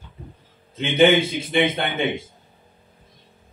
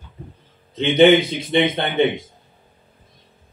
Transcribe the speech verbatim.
Three days, six days, nine days.